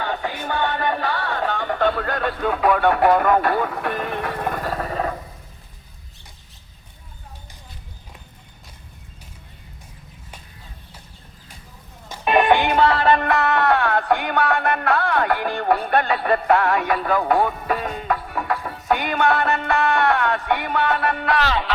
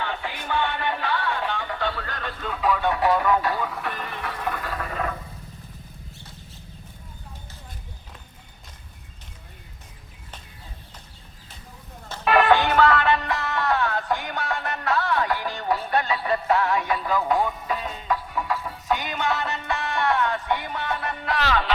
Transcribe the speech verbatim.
நாம் தமிழருக்கு போட போறோம் ஓட்டு. சீமானண்ணா சீமானண்ணா இனி உங்களுக்கு தான் எங்க ஓட்டு. சீமானண்ணா சீமானண்ணா